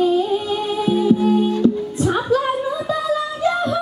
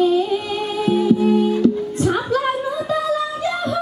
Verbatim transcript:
Top line.